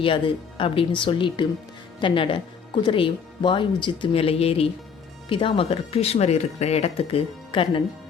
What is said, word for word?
முடியாது அப்படின்னு சொல்லிட்டு தன்னோட குதிரை வாயு ஜித்து மேலே ஏறி பிதாமகர் பீஷ்மர் இருக்கிற இடத்துக்கு கர்ணன்